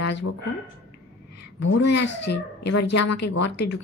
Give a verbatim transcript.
আসবো কোন ভোর হয়ে আসছে, এবার গিয়ে আমাকে গর্তে ঢুকে